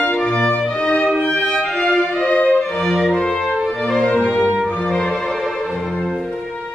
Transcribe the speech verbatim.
(no speech)